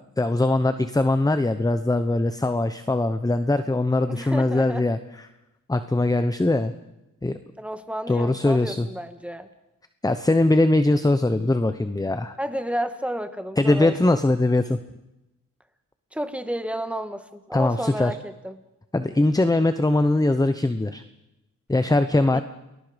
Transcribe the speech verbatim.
Ya o zamanlar ilk zamanlar ya biraz daha böyle savaş falan filan derken onları düşünmezler diye aklıma gelmişti de. E, Sen Osmanlı'yı doğru söylüyorsun. yanıltamıyorsun bence. Ya senin bilemeyeceğin soru sorayım. Dur bakayım bir ya. Hadi biraz sor bakalım. Sor Edebiyatın bakayım. nasıl edebiyatın? Çok iyi değil, yalan olmasın. Ama Tamam, sor, süper. merak ettim. Hadi İnce Mehmet romanının yazarı kimdir? Yaşar Kemal,